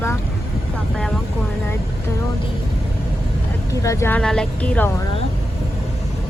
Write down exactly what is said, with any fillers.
ਪਾਪਾ ਆਵਾਂ ਕੋਲ ਇੱਧਰੋਂ ਦੀ ਇੱਥੋਂ ਦਾ ਜਾਣ ਵਾਲਾ ਕੀ ਰੌਣ ਵਾਲਾ